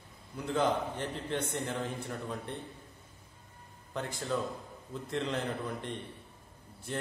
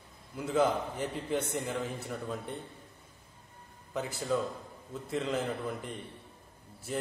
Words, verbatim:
ముందుగా ఏపీపీఎస్సీ నిర్వహించినటువంటి పరీక్షలో ఉత్తీర్ణులైనటువంటి